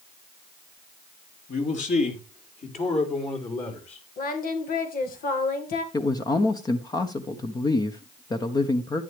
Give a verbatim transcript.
We will see. He tore open one of the letters. London Bridge is falling down. It was almost impossible to believe that a living person